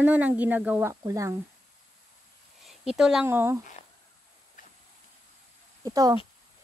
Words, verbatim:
Ano nang ginagawa ko lang. Ito lang oh. Ito.